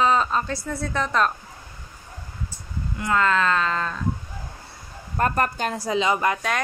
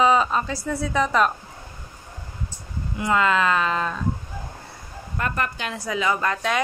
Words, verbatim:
Uh, akis na si Tata. Mwah. Pop-up ka na sa loob, ate.